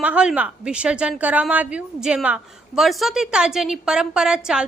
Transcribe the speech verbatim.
માહોલમાં વિસર્જન કરવામાં આવ્યું, જેમાં વર્ષોથી તાજેની પરંપરા ચાલતી